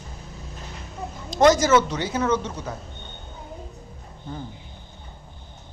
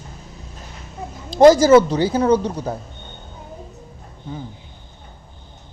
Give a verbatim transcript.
ওই যে রোদ্দুর, এখানে রোদ্দুর কোথায়? হুম